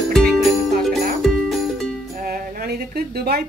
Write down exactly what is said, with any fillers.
எப்படி வைக்கிறதுன்னு பார்க்கலாம். நான் இதுக்கு துபாய்